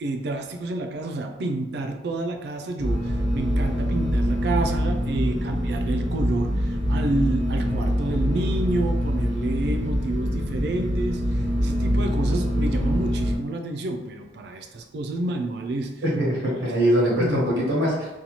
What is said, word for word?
eh, drásticos en la casa, o sea, pintar toda la casa. Yo me encanta pintar la casa, eh, cambiarle el color al, al cuarto del niño, ponerle motivos diferentes. Ese tipo de cosas me llaman muchísimo la atención, pero para estas cosas manuales, Ahí es donde cuesta un poquito más.